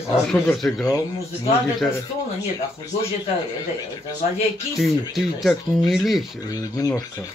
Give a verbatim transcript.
А что ты сыграл? Музыкант это сцена, нет, а художник это, это, это Владимир Кисть. Ты, ты так не лезь немножко.